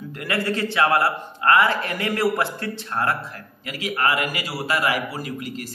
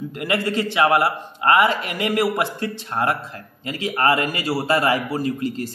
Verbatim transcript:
next देखिए चा वाला, आरएनए में उपस्थित क्षारक है, यानी कि आरएनए जो होता है राइबोन्यूक्लिक एसिड